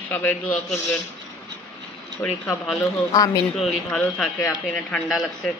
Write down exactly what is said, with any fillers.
সবাই দোয়া করবেন, পরীক্ষা ভালো হোক, আমিন। শরীর ভালো থাকে। আপনি না ঠান্ডা লাগছে।